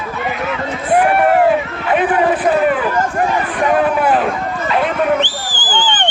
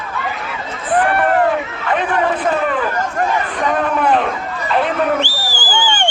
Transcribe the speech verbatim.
ఐదు నిమిషాలు ఐదు నిమిషాలు